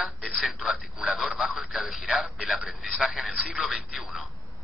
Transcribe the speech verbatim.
el centro articulador bajo el que ha de girar el aprendizaje en el siglo veintiuno.